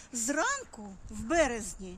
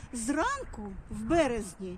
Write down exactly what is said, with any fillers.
Зранку в березні